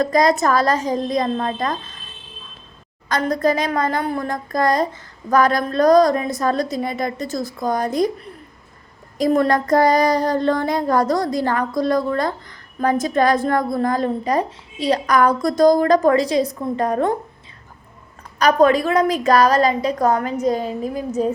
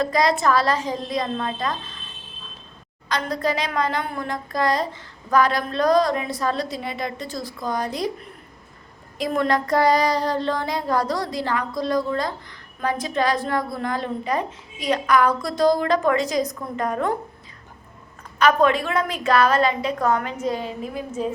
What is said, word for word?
మునక్కాయ చాలా హెల్దీ అన్నమాట. అందుకనే మనం మునక్కాయ వారంలో రెండుసార్లు తినేటట్టు చూసుకోవాలి. ఈ మునక్కాయలోనే కాదు, దీని ఆకుల్లో కూడా మంచి ప్రయోజన గుణాలు ఉంటాయి. ఈ ఆకుతో కూడా పొడి చేసుకుంటారు. ఆ పొడి కూడా మీకు కావాలంటే కామెంట్ చేయండి, మేము చేస్తాం.